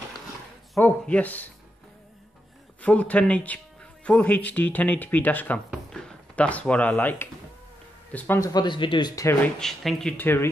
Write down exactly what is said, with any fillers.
Oh yes, full ten H full H D ten eighty p dashcam. That's what I like. The sponsor for this video is Terich. Thank you, Terich.